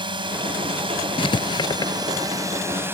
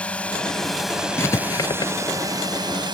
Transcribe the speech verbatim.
(no speech)